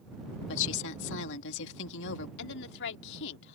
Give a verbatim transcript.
But she sat silent as if thinking over. And then the thread kinked,